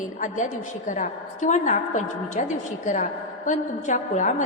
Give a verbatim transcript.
आदल्या दिवशी करा किंवा नागपंचमीच्या दिवशी करा, पण तुमच्या कुळामध्ये